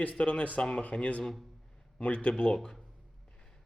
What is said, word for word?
цієї сторони сам механізм мультиблок.